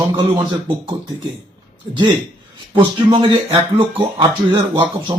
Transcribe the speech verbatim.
সংখ্যালঘু মানুষের পক্ষ থেকে যে পশ্চিমবঙ্গে যে এক লক্ষ আটচল্লিশ হাজার ওয়াকফ